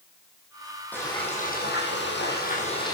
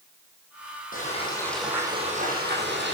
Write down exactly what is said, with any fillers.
(no speech)